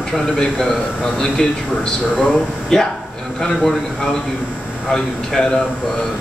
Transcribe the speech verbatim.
I'm trying to make a, a linkage for a servo. Yeah. And I'm kind of wondering how you how you cat up uh,